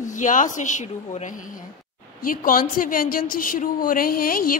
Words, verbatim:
या से शुरू हो रहे हैं। ये कौन से व्यंजन से शुरू हो रहे हैं? ये